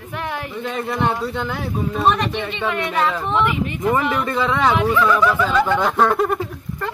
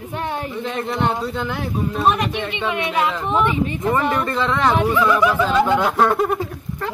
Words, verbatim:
एकजना दुईजना घुम्न ड्युटी गरेर आएको म पनि ड्युटी गरेर आएको उसँग बसेर तर